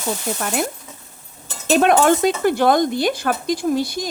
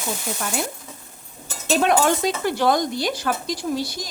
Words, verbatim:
করতে পারেন। এবার অল্প একটু জল দিয়ে সব কিছু মিশিয়ে